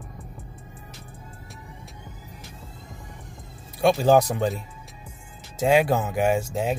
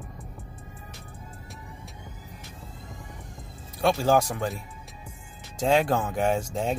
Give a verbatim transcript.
Oh, we lost somebody. Daggone, guys. Daggone.